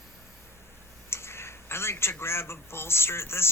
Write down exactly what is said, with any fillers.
I like to grab a bolster at this